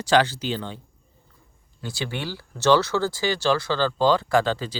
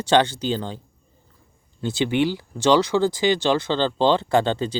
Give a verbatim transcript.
চাষ দিয়ে নয়। নিচে বিল, জল সরেছে, জল সরার পর কাদাতে যে